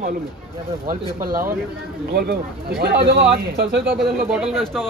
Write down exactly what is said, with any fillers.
मालूम है वॉलपेपर लाओ वॉलपेपर इसके बाद देखो आज सरसों का बदल लो बॉटल का स्टॉक